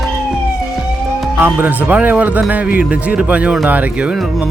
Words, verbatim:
ambulance പഴയ പോലെ തന്നെ വീണ്ടും ചീറിപ്പാഞ്ഞുകൊണ്ട് ആരൊക്കെയോ വീണിട്ടുണ്ടെന്ന്